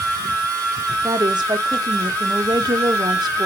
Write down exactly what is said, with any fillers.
That is, by cooking it in a regular rice bowl.